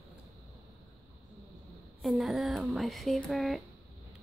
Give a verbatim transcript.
Another of my favorite